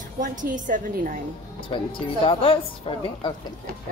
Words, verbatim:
twenty seventy-nine. twenty dollars for me? Oh, thank you.